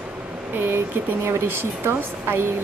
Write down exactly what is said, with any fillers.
eh, que tenía brillitos, ahí